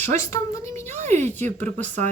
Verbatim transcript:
Щось там вони міняють приписання.